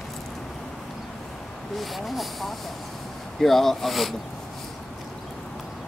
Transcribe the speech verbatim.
These only have pockets. Here, I'll, I'll hold them.